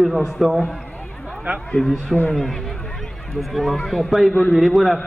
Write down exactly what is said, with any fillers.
Deux instants, édition donc pour l'instant pas évolué, les voilà.